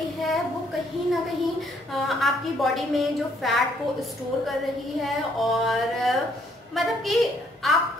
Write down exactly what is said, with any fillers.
है वो कहीं ना कहीं आपकी बॉडी में जो फैट को स्टोर कर रही है और मतलब कि आप